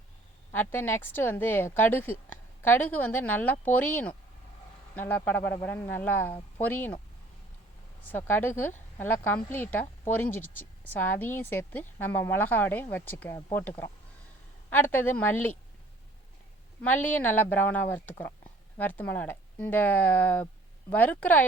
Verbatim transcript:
அடுத்து நெக்ஸ்ட்டு வந்து கடுகு கடுகு வந்து நல்லா பொரியணும், நல்லா படபடபடன்னு நல்லா பொரியணும். ஸோ கடுகு நல்லா கம்ப்ளீட்டாக பொரிஞ்சிடுச்சு. ஸோ அதையும் சேர்த்து நம்ம மிளகாவோடய வச்சுக்க போட்டுக்கிறோம். அடுத்தது மல்லி மல்லியை நல்லா ப்ரௌனாக வறுத்துக்கிறோம். வறுத்து மிளகாட இந்த வறுக்கிற